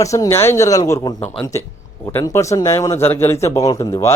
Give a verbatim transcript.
Percent న్యాయం జరగాలని కోరుకుంటున్నాం అంతే. ఒక టెన్ పర్సెంట్ న్యాయం అనేది జరగగలిగితే బాగుంటుంది.